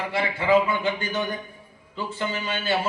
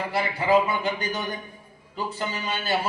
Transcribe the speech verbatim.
સરકારે ઠરાવ પણ કરી દીધો છે, ટૂંક સમયમાં એની